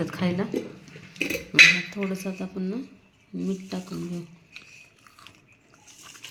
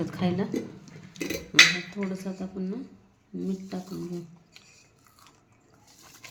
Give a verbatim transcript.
खायला. थोडंसं आता आपण ना मीठ टाकून घेऊ.